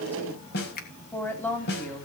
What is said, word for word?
or at Longfield.